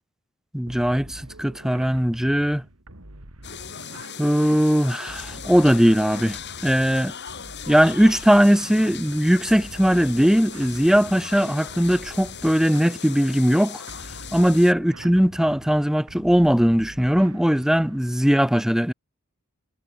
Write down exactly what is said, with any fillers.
Cahit Sıtkı Tarancı. Ee, o da değil abi. Ee, yani üç tanesi yüksek ihtimalle değil. Ziya Paşa hakkında çok böyle net bir bilgim yok. Ama diğer üçünün ta tanzimatçı olmadığını düşünüyorum. O yüzden Ziya Paşa de